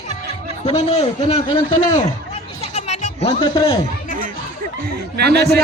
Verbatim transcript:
Tuman eh, kanang kanang talo. One, two, three. Ano